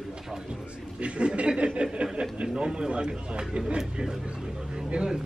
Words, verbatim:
Normally like it's like